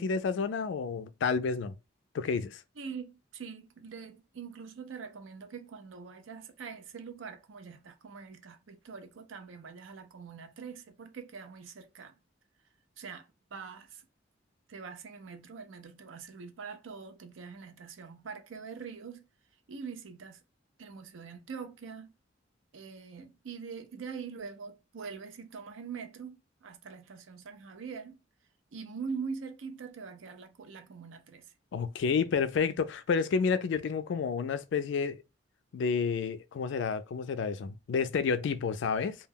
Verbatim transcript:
ir a esa zona o tal vez no? ¿Tú qué dices? Sí, sí, de- incluso te recomiendo que cuando vayas a ese lugar, como ya estás como en el casco histórico, también vayas a la Comuna trece porque queda muy cercano. O sea, vas, te vas en el metro, el metro te va a servir para todo, te quedas en la estación Parque Berríos y visitas el Museo de Antioquia, eh, y de, de ahí luego vuelves y tomas el metro hasta la estación San Javier y muy muy cerquita te va a quedar la, co- la Comuna trece. Ok, perfecto. Pero es que mira que yo tengo como una especie de, ¿cómo será? ¿Cómo será eso? De estereotipo, ¿sabes?